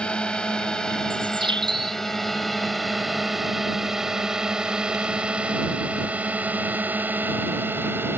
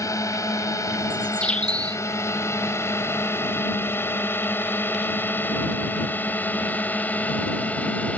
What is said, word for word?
(no speech)